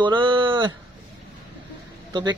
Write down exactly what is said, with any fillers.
ตัวเลยตัวเบ